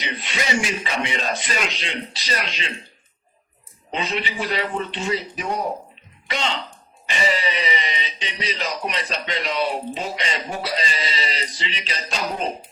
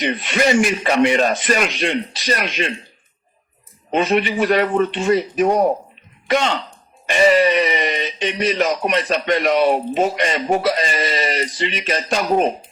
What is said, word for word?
sur vingt mille caméras, chers jeunes, chers jeunes. Aujourd'hui, vous allez vous retrouver dehors. Quand euh, Émile, comment il s'appelle, euh, Bo, euh, Bo, euh, celui qui est Tagro,